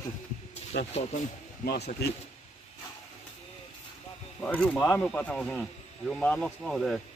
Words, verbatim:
Tá faltando massa aqui. Vai Gilmar, meu patrãozinho. Gilmar, nosso Nordeste.